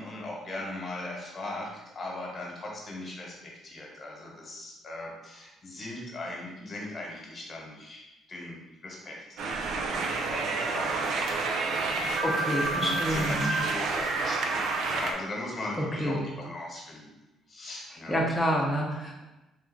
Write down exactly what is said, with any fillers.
und auch gerne mal erfragt, aber dann trotzdem nicht respektiert. Also das äh, sinkt, eig senkt eigentlich dann den Respekt. Okay, verstehe. Ja, also da muss man wirklich auch Okay. die Balance finden. Ja. Ja klar, ne?